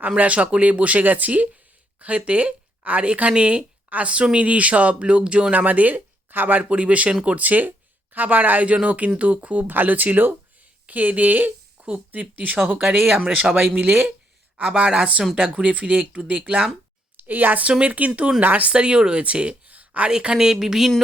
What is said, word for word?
আমরা সকলে বসে গেছি খেতে। আর এখানে আশ্রমেরই সব লোকজন আমাদের খাবার পরিবেশন করছে। খাবার আয়োজনও কিন্তু খুব ভালো ছিল। খেয়ে দিয়ে খুব তৃপ্তি সহকারে আমরা সবাই মিলে আবার আশ্রমটা ঘুরে ফিরে একটু দেখলাম। এই আশ্রমের কিন্তু নার্সারিও রয়েছে, আর এখানে বিভিন্ন